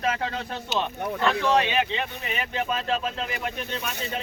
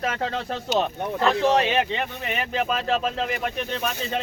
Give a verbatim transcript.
આઠ નવ છસો છસો એક એક રૂપિયા એક બે પાંચ પંદર પચોતેર પાંત્રીસ